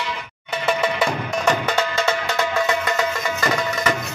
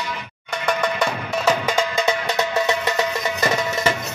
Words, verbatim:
(no speech)